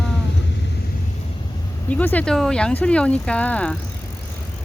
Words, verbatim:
이곳에도 양수리 오니까